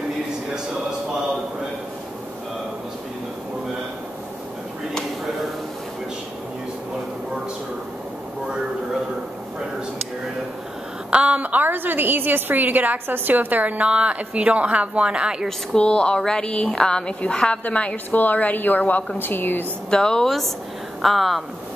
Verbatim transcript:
Needs the S L S file to print. Uh, must be in the format a three D printer, which you can use one of the Works or Royer or other printers in the area. Um, ours are the easiest for you to get access to if there are not, if you don't have one at your school already. Um, if you have them at your school already, you are welcome to use those. Um,